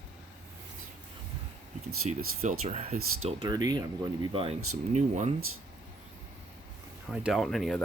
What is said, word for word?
You can see this filter is still dirty. I'm going to be buying some new ones. I doubt any of that